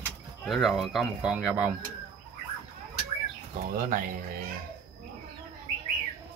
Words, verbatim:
Để rồi có một con gà bông. Còn đứa này